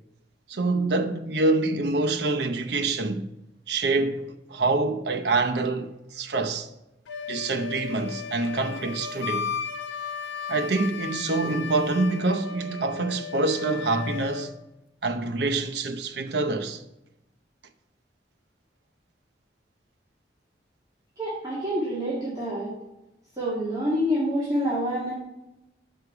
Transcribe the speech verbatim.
So that yearly emotional education shaped how I handle stress, disagreements, and conflicts today. I think it's so important because it affects personal happiness and relationships with others. Can, I can relate to that. So, learning emotional awareness